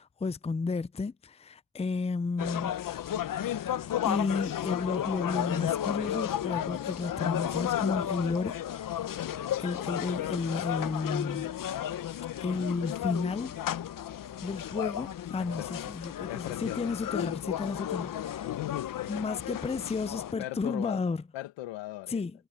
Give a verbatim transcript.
o esconderte. Em, y eh, lo, lo- lo más curioso del juego es la trama, ¿sabes? Como el lore, el, el- el- el- el final del juego. Ah, no, sí, yo creo que sí, sí tiene su terror, sí tiene su terror. Más que precioso, es Perturbador, perturbador. perturbador, Sí, exacto.